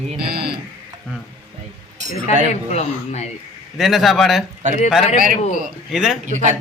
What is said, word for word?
இது என்ன சாப்பாடு? இது